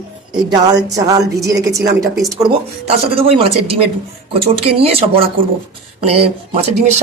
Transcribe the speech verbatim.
এই ডাল চাল ভিজিয়ে রেখেছিলাম, এটা পেস্ট করব। তার সাথে দেবো ওই মাছের ডিমের চটকে নিয়ে সব বড়া করব, মানে মাছের ডিমের